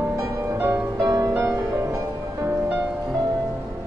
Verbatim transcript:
(no speech)